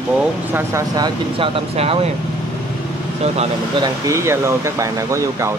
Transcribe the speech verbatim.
bốn sáu sáu sáu chín sáu tám sáu em. Số điện thoại này mình có đăng ký Zalo, các bạn nào có nhu cầu